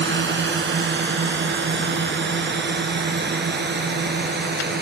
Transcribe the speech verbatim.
(no speech)